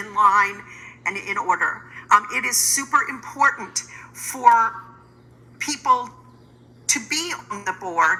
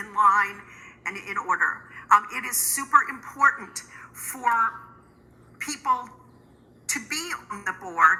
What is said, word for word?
in line and in order. Um, it is super important for people to be on the board